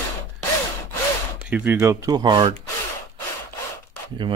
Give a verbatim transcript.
If you go too hard, you